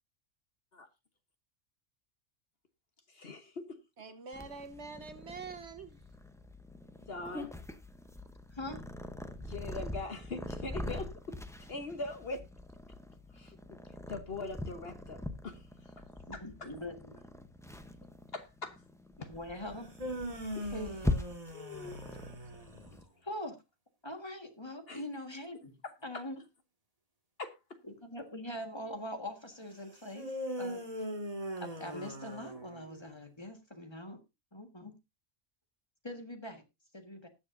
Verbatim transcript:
Amen, amen, amen. Dawn. Huh? Jenny done got, Jenny done teamed up with the board of director. Well. Oh, all right. Well, you know, hey, um, we have all of our officers in place. Uh, I, I missed a lot while I was out, I guess. I mean, I don't, I don't know. It's good to be back. It's good to be back.